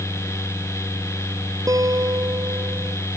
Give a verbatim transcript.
(no speech)